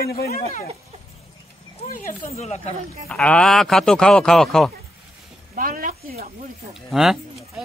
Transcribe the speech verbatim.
आ खातो खाओ खाओ खाओ बार लागतो